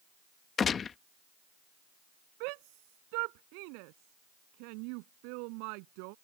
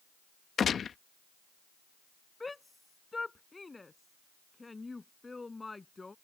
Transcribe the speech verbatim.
Mister Penis, can you fill my donut?